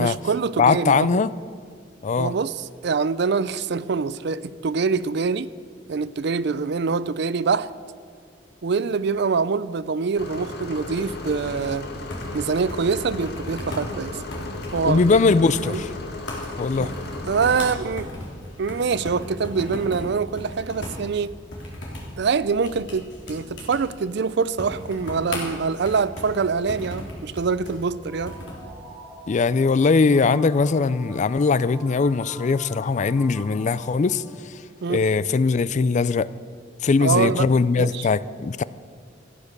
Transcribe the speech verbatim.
مش كله بعدت تجاري عنها. برضه. ما اه. بص، عندنا السينما المصرية التجاري تجاري، يعني التجاري بيبقى باين ان هو تجاري بحت، واللي بيبقى معمول بضمير بمخرج نظيف بميزانية كويسة بيبقى بيطلع حاجة كويسة. هو وبيبان من البوستر والله. آه، م- ماشي، هو الكتاب بيبان من عنوانه وكل حاجة، بس يعني عادي ممكن تت- يعني تتفرج تديله فرصة، احكم على ال- على الأقل على تتفرج على الإعلان يعني، مش لدرجة البوستر يعني. يعني والله عندك مثلا الأعمال اللي عجبتني أوي المصرية بصراحة، مع إني مش بميل لها خالص. مم. آه، فيلم زي الفيل الأزرق، فيلم اه زي لا، تراب الماس ماشي. بتاع بتاع